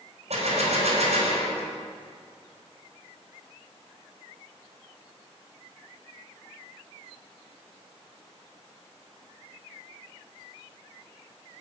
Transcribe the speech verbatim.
(no speech)